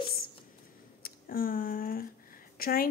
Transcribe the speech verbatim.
uh, trying